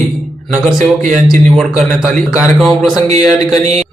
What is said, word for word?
नगरसेवक यांची निवड करण्यात आली. कार्यक्रमाप्रसंगी या ठिकाणी